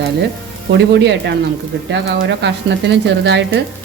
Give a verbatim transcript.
പൊടി പൊടിയായിട്ടാണ് നമുക്ക് കിട്ടുക. ഓരോ കഷ്ണത്തിനും ചെറുതായിട്ട്